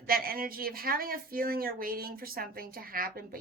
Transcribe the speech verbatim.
that energy of having a feeling you're waiting for something to happen, but